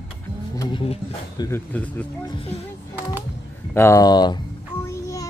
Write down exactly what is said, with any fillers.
어.